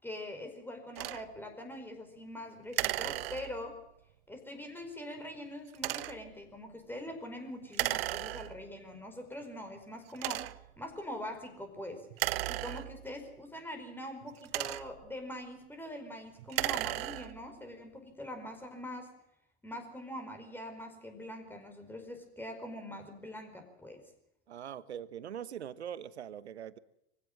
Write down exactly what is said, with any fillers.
que es igual con hoja de plátano y es así más gruesito, pero estoy viendo el cielo, el relleno es muy diferente, como que ustedes le ponen muchísimas cosas al relleno, nosotros no, es más como, más como básico pues, y como que ustedes usan harina, un poquito de maíz, pero del maíz como amarillo, ¿no? Se ve un poquito la masa más, más como amarilla, más que blanca, nosotros es, queda como más blanca pues. Ah, ok, ok, no, no, sí, nosotros, o sea, lo que